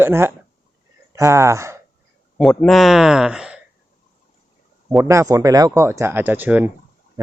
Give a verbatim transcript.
นะฮะถ้าหมดหน้าหมดหน้าฝนไปแล้วก็จะอาจจะเชิญ